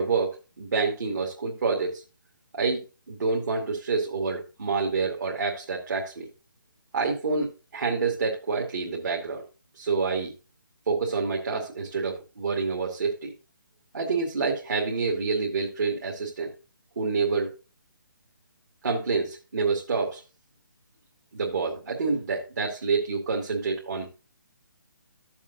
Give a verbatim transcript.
work, banking, or school projects, I don't want to stress over malware or apps that tracks me. iPhone handles that quietly in the background, so I focus on my task instead of worrying about safety. I think it's like having a really well trained assistant who never complains, never stops the ball. I think that that's let you concentrate on